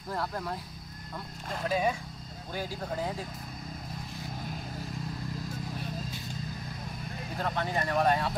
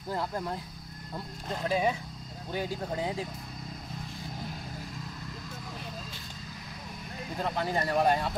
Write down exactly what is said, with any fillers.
तो यहाँ पे हमारे हम जो खड़े हैं पूरे एडी पे खड़े हैं। देख कितना पानी रहने वाला है यहाँ पे।